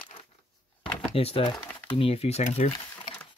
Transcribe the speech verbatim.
Just uh, give me a few seconds here.